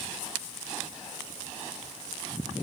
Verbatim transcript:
(no speech)